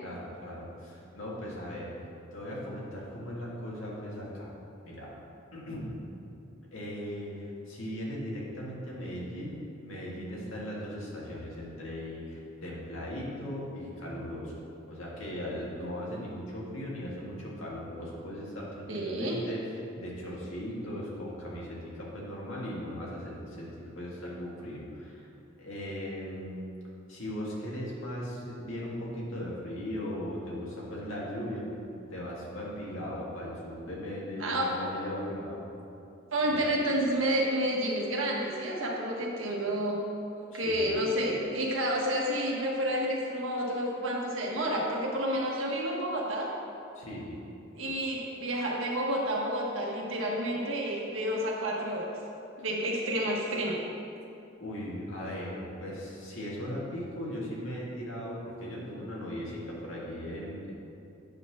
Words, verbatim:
Claro, claro. No, pues a ver, te voy a comentar cómo es la cosa pues acá. Mira, eh, si vienes directamente a Medellín, Medellín está en las dos estaciones, entre templadito y caluroso. O sea que eh, no hace ni mucho frío ni hace mucho calor. Vos puedes estar Sí. tranquilamente de chorcitos, con camisetica pues normal y no vas a sen- sentir pues algún frío. Em, si vos querés más bien un poquito de frío o te gusta pues la lluvia, te vas para Envigado, para el sur de, Me- de, Ah, de, de Bogotá. ay, pero entonces Me- Medellín es grande, ¿sí? O sea, por lo que entiendo, que no Sí, sé, y cada, o sea, si me fuera de un extremo a otro, ¿cuánto se demora? Porque por lo menos yo vivo en Bogotá sí. y viajar de Bogotá a Bogotá literalmente es de dos a cuatro horas, de extremo a extremo. Uy, a ver, pues si es hora pico, yo sí me he tirado, porque yo tengo una noviecita por allí en,